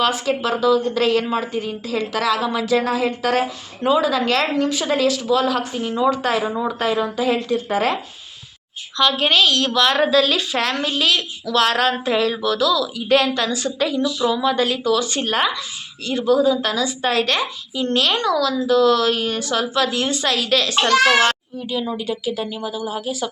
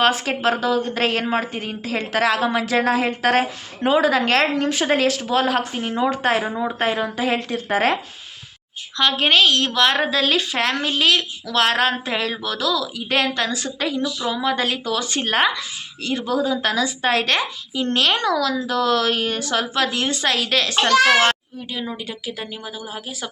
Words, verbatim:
Basket ಬರೆದೋಗಿದ್ರೆ ಏನು ಮಾಡ್ತೀರಿ ಅಂತ ಹೇಳ್ತಾರೆ. ಆಗ ಮಂಜಣ್ಣ ಹೇಳ್ತಾರೆ, ನೋಡು ನಾನು ಎರಡು ನಿಮಿಷದಲ್ಲಿ ಎಷ್ಟು ಬಾಲ್ ಹಾಕ್ತೀನಿ, ನೋಡ್ತಾ ಇರೋ ನೋಡ್ತಾ ಇರೋ ಅಂತ ಹೇಳ್ತಿರ್ತಾರೆ. ಹಾಗೆಯೇ ಈ ವಾರದಲ್ಲಿ ಫ್ಯಾಮಿಲಿ ವಾರ ಅಂತ ಹೇಳ್ಬೋದು, ಇದೆ ಅಂತ ಅನಿಸುತ್ತೆ. ಇನ್ನು ಪ್ರೋಮೋದಲ್ಲಿ ತೋರಿಸಿಲ್ಲ, ಇರಬಹುದು ಅಂತ ಅನಿಸ್ತಾ ಇದೆ. ಇನ್ನೇನು ಒಂದು ಸ್ವಲ್ಪ ದಿವಸ ಇದೆ, ಸ್ವಲ್ಪ ವಿಡಿಯೋ ನೋಡಿದ್ದಕ್ಕೆ ಧನ್ಯವಾದಗಳು. ಹಾಗೆ ಸಬ್